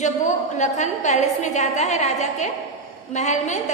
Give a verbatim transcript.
जब वो लखन पैलेस में जाता है राजा के महल में